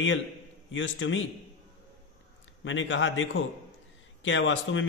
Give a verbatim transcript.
Real use to me. मैंने कहा देखो क्या वास्तव में